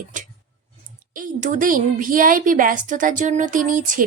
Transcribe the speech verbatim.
এই দুদিন ভিআইপি ব্যস্ততার জন্য তিনি ছিলেন